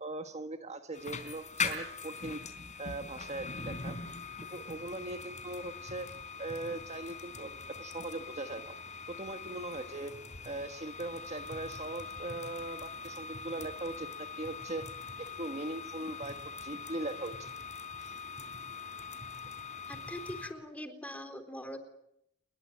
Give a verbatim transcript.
সঙ্গীত আছে যেগুলো অনেক কঠিন ভাষায় লেখা, কিন্তু ওগুলো নিয়ে কিন্তু হচ্ছে চাইলে কিন্তু এত সহজে বোঝা যায় না। তো তোমার কি মনে হয় যে শিল্পীরা হচ্ছে একবারে সহজ বাক্যে সঙ্গীতগুলো লেখা উচিত, নাকি হচ্ছে একটু মিনিংফুল বা একটু ডিপলি লেখা উচিত? আধ্যাত্মিক সঙ্গীত বা